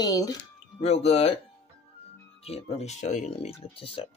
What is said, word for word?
Real good. Can't really show you. Let me lift this up.